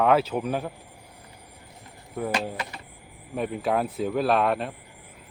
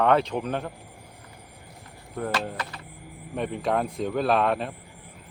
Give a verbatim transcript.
ให้ชมนะครับเพื่อไม่เป็นการเสียเวลานะครับ